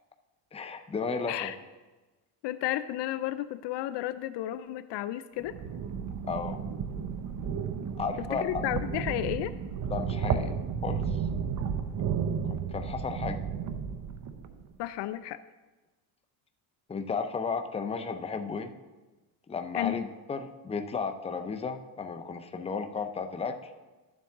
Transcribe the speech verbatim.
دماغي لسه. وانت عارف ان انا برضو كنت بقعد اردد وراهم التعويذ كده. اه تفتكر عارفة. التعويذ دي حقيقية؟ لا مش حقيقي خالص، كان حصل حاجة. صح، عندك حق. طب انت عارفة بقى أكتر مشهد بحبه ايه؟ لما هاري انهي؟ بوتر بيطلع على الترابيزة لما بيكونوا في اللي هو القاعة بتاعة الأكل،